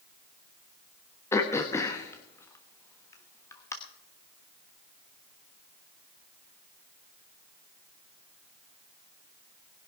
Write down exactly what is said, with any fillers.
(no speech)